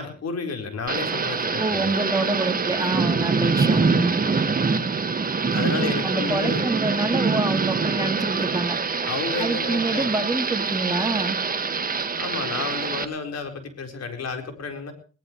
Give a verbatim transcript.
பூர்வீகம் இல்ல. நானே ஓ! உங்களோட உழைப்பு. ஆ நல்ல விஷயம். அதனால எனக்கு நம்ம வந்து தொலைச்சன்றனால ஓ! அவங்க அப்படி நெனச்சுக்கிட்டு இருக்காங்க. அவங்க என்ன அதுக்கு நீங்க எதுவும் பதில் குடுத்தீங்களா? ஆமா. நான் வந்து முதல்ல வந்து அத பத்தி பெருசா கண்டுக்கல. அதுக்கப்புறம் என்னன்னா